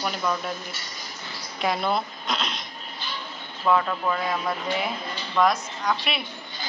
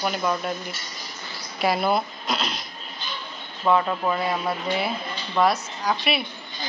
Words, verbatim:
মানে বারোটার দিক কেন বারোটার পরে আমাদের বাস। আফরিন